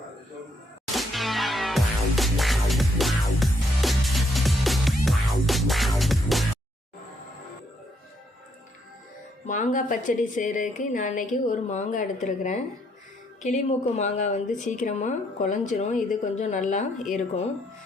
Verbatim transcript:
மாங்காய் பச்சடி செய்கிறதுக்கு நான் இன்றைக்கி ஒரு மாங்காய் எடுத்துருக்கிறேன். கிளிமூக்கு மாங்காய் வந்து சீக்கிரமாக குழஞ்சிரும், இது கொஞ்சம் நல்லா இருக்கும்.